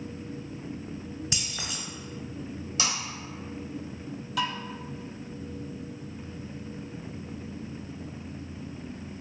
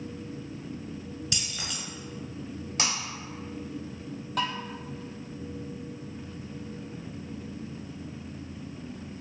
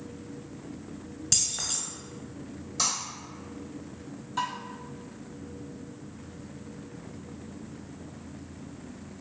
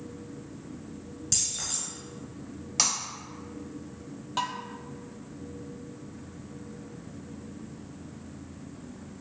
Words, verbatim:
(no speech)